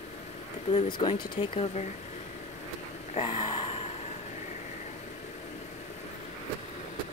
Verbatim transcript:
The blue is going to take over.